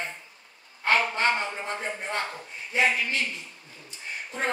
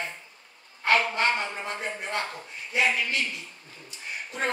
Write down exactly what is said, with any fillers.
au mama unamwambia mume wako, yani mimi